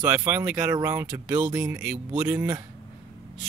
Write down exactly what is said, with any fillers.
So I finally got around to building a wooden